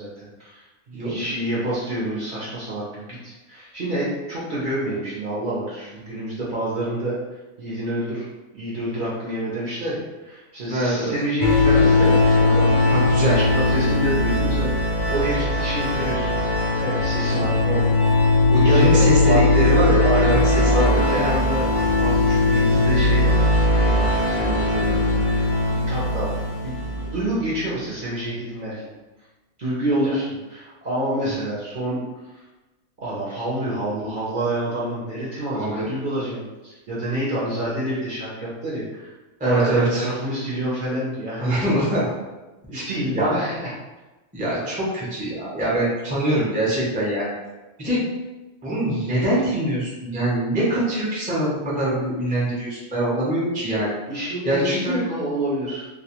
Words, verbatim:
zaten. Bir Yok. şeye basıyor böyle saçma salak bir bit. Şimdi et çok da gömmeyelim, şimdi Allah var. Şimdi günümüzde bazılarında yiğidini öldür, yiğidi öldür hakkını yeme demişler ya. Mesela Evet, evet. istemeyeceği iki tanesi de var. Şimdi adam Ha, güzel. patatesini de öldürüyorsa o herifin şey verir. Evet, sesi var. O Bu yanık ses dedikleri var ya. Yanık ses var ya. ayağında almış bir şey var. Bir tat da var. Bir duygu geçiyor mesela seveceği dinlerken. Duyguyu alıyorsun. Ama mesela son adam havlıyor, havlu, havlayan adamın nereti var? Ne Abi. duygu alacağım? Ya da neydi, Alizade'yle bir de şarkı yaptılar ya. Evet, Bazen evet. tarafımı siliyor falan diyor. Yani sil ya. Ya çok kötü ya. Ya ben utanıyorum gerçekten yani. Bir de bunu neden dinliyorsun? Yani ne katıyor ki sana bu kadar ünlendiriyorsun? Ben anlamıyorum ki yani. İşin Ya çünkü değiştirme olabilir.